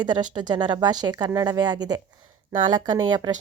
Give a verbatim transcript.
ಐದರಷ್ಟು ಜನರ ಭಾಷೆ ಕನ್ನಡವೇ ಆಗಿದೆ. ನಾಲ್ಕನೆಯ ಪ್ರಶ್ನೆ,